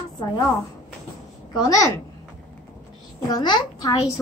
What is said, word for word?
샀어요. 이거는 이거는 다이소